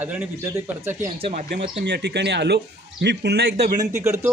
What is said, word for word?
आदरणीय विद्यार्थी प्रचारक यांच्या माध्यमातून मी या ठिकाणी आलो। मी पुन्हा एकदा विनंती करतो